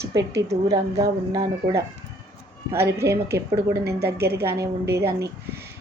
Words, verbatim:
పెట్టి దూరంగా ఉన్నాను కూడా. వారి ప్రేమకు ఎప్పుడు కూడా నేను దగ్గరగానే ఉండేదాన్ని.